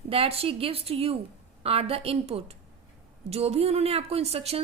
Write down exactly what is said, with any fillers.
that she gives to you are the input. जो भी उन्होंने आपको इंस्ट्रक्शन